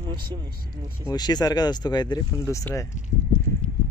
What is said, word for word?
म्हशी म्हशी म्हशी म्हशीसारखाच असतो काहीतरी, पण दुसरा आहे.